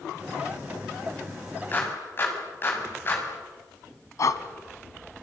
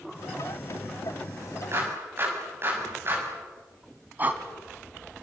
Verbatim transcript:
(no speech)